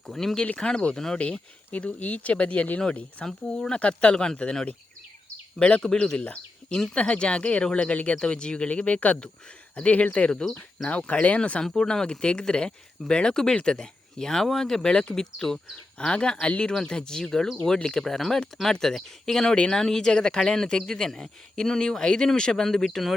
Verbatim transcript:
ನಿಮಗೆ ಇಲ್ಲಿ ಕಾಣ್ಬೋದು ನೋಡಿ, ಇದು ಈಚೆ ಬದಿಯಲ್ಲಿ ನೋಡಿ ಸಂಪೂರ್ಣ ಕತ್ತಲು ಕಾಣ್ತದೆ ನೋಡಿ, ಬೆಳಕು ಬೀಳುವುದಿಲ್ಲ. ಇಂತಹ ಜಾಗ ಎರೆಹುಳಗಳಿಗೆ ಅಥವಾ ಜೀವಿಗಳಿಗೆ ಬೇಕಾದ್ದು. ಅದೇ ಹೇಳ್ತಾ ಇರೋದು, ನಾವು ಕಳೆಯನ್ನು ಸಂಪೂರ್ಣವಾಗಿ ತೆಗೆದ್ರೆ ಬೆಳಕು ಬೀಳ್ತದೆ. ಯಾವಾಗ ಬೆಳಕು ಬಿತ್ತು ಆಗ ಅಲ್ಲಿರುವಂತಹ ಜೀವಿಗಳು ಓಡಲಿಕ್ಕೆ ಪ್ರಾರಂಭ ಮಾಡ್ತದೆ. ಈಗ ನೋಡಿ, ನಾನು ಈ ಜಾಗದ ಕಳೆಯನ್ನು ತೆಗೆದಿದ್ದೇನೆ. ಇನ್ನು ನೀವು ಐದು ನಿಮಿಷ ಬಂದು ಬಿಟ್ಟು ನೋಡಿ